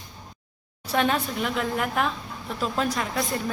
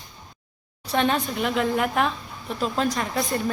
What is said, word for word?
सणा सगळं गल्ला था, तर तो पण सारखा सिरमेट